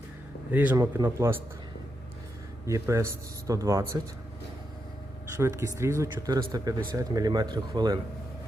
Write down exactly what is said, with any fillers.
Ріжемо пінопласт Є Пі Ес сто двадцять, швидкість різу чотириста п'ятдесят міліметрів в хвилину.